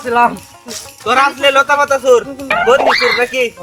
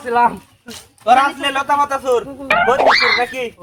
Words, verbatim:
তোর আসলে লতা পাতা সুর বন্ধু সুর নাকি